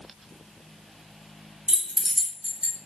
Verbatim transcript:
(no speech)